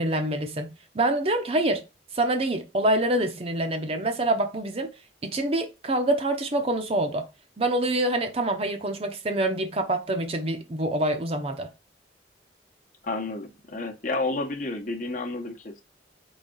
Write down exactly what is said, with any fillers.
sinirlenmelisin. Ben de diyorum ki hayır, sana değil, olaylara da sinirlenebilir. Mesela bak, bu bizim için bir kavga tartışma konusu oldu. Ben olayı hani tamam hayır konuşmak istemiyorum deyip kapattığım için bir, bu olay uzamadı. Anladım. Evet. Ya olabiliyor. Dediğini anladım kesin.